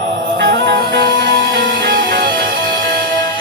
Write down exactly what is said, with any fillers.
(no speech)